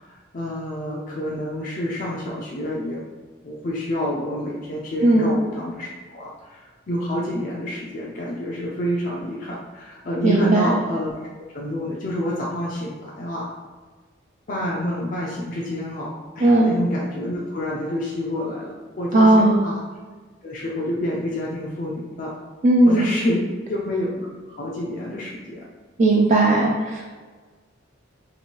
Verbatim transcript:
呃，可能是上小学也不会需要我每天贴脸照嗯。顾他的时候啊，有好几年的时间，感觉是非常遗憾。呃，遗憾到，明白。呃，什么程度呢？就是我早上醒来啊，半梦半醒之间啊，哎呀，那种嗯。感觉就突然地就袭过来了。我就想啊，哦。这时候就变一个家庭妇女了，我的嗯。事业就没有了好几年的时间。明白。